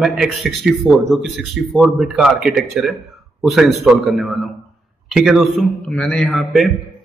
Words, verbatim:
मैं x sixty four जो कि सिक्सटी फोर बिट का आर्किटेक्चर है उसे इंस्टॉल करने वाला हूँ। ठीक है दोस्तों, तो मैंने यहाँ पे